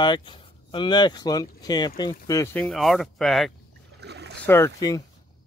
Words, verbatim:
Like an excellent camping, fishing, artifact searching